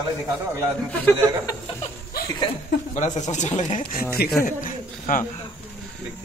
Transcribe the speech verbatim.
दिखा दो, अगला आदमी हो जाएगा। ठीक है, बड़ा सा शौचालय है। ठीक है, हाँ।